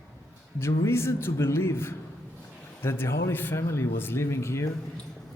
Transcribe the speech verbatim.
The reason to believe that the Holy Family was living here